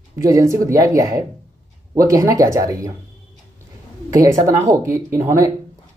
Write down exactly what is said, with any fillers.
जो एजेंसी को दिया गया है वह कहना क्या चाह रही है। कहीं ऐसा तो ना हो कि इन्होंने